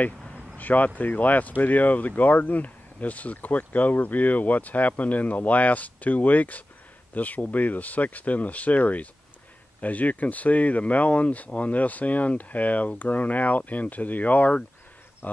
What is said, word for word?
I shot the last video of the garden. This is a quick overview of what's happened in the last two weeks. This will be the sixth in the series. As you can see, the melons on this end have grown out into the yard.